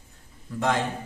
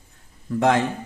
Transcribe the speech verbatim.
by